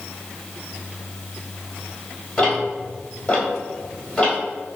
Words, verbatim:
(no speech)